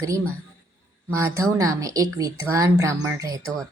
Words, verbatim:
નગરીમાં માધવ નામે એક વિદ્વાન બ્રાહ્મણ રહેતો હતો.